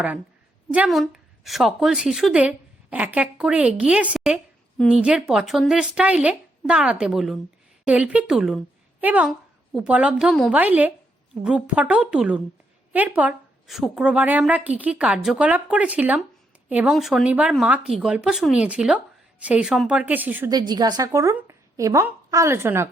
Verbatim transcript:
করান। যেমন সকল শিশুদের এক এক করে এগিয়ে এসে নিজের পছন্দের স্টাইলে দাঁড়াতে বলুন, সেলফি তুলুন এবং উপলব্ধ মোবাইলে গ্রুপ ফটোও তুলুন। এরপর শুক্রবারে আমরা কি কি কার্যকলাপ করেছিলাম এবং শনিবার মা কি গল্প শুনিয়েছিল সেই সম্পর্কে শিশুদের জিজ্ঞাসা করুন এবং আলোচনা করুন।